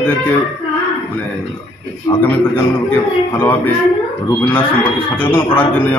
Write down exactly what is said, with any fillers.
এদেরকে মানে আগামী প্রজন্মকে ভালোভাবে রবীন্দ্রনাথ সম্পর্কে সচেতন করার জন্য